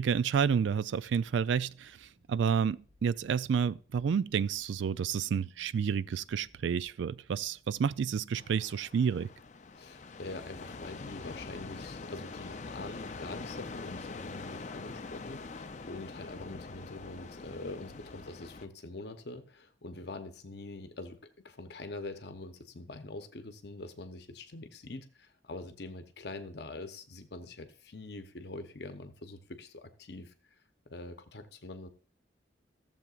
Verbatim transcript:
Entscheidung, da hast du auf jeden Fall recht. Aber jetzt erst mal, warum denkst du so, dass es 'n schwieriges Gespräch wird? Was was macht dieses Gespräch so schwierig? Ja, einfach weil die wahrscheinlich also, die ahnen gar nichts davon und ich habe mit denen angesprochen und halt einfach nur zum Hintergrund, äh, unsere Tochter ist jetzt fünfzehn Monate und wir waren jetzt nie also, k von keiner Seite haben wir uns jetzt 'n Bein ausgerissen, dass man sich jetzt ständig sieht. Aber seitdem halt die Kleine da ist, sieht man sich halt viel, viel häufiger. Man versucht wirklich so aktiv, äh, Kontakt zueinander